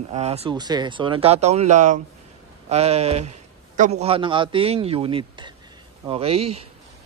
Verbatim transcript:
uh, susi. So nagkataon lang uh, kamukha ng ating unit. Okay?